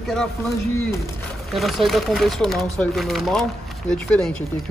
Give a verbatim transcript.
Que era a flange, era a saída convencional, saída normal, e é diferente, tem que